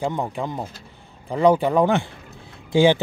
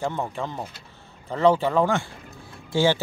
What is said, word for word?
chấm màu chấm màu chọn lâu chọn lâu nữa. Chị